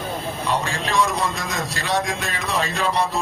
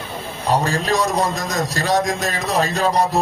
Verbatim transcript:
ಅವ್ರು ಎಲ್ಲಿವರೆಗೂ ಅಂತಂದ್ರೆ ಸಿರಾದಿಂದ ಹಿಡಿದು ಹೈದರಾಬಾದ್